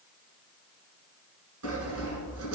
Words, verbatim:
(no speech)